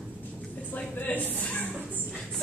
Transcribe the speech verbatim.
It's like this.